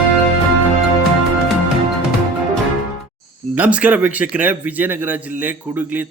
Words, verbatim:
ನಮಸ್ಕಾರ ವೀಕ್ಷಕರೇ, ವಿಜಯನಗರ ಜಿಲ್ಲೆ ಕೂಡುಗ್ಲಿ